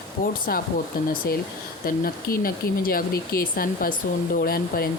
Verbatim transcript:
पोट साफ होत नसेल तर नक्की नक्की म्हणजे अगदी केसांपासून डोळ्यांपर्यंत